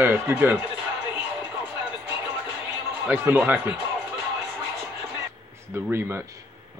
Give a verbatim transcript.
Yeah, good game. Thanks for not hacking. This is the rematch.